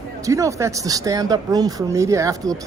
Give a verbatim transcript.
Do you know if that's the stand-up room for media after the